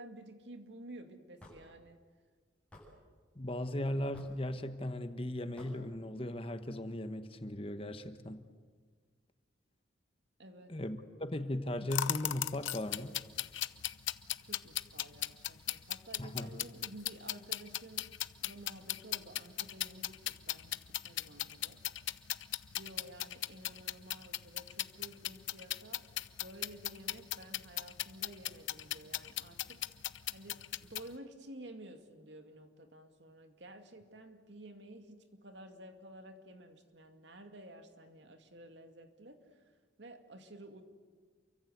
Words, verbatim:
bir ikiyi bulmuyor bitmesi yani. Bazı yerler gerçekten hani bir yemeğiyle ünlü oluyor ve herkes onu yemek için giriyor gerçekten. Evet. Ee, burada peki tercih ettiğin bir mutfak var mı? Türk mutfağı gerçekten. Hatta geçen gün bir arkadaşım bir muhabbeti oldu. Ankara'ya yeni gittik ben. Gitmedim Ankara'da. Diyor yani inanılmaz ve çok uygun fiyata böyle bir yemek ben hayatımda yemedim diyor. Yani artık hani doymak için yemiyorsun diyor bir noktadan sonra. Gerçekten bir yemeği hiç bu kadar zevk alarak yememiştim. Yani nerede yersen ye aşırı lezzetli ve aşırı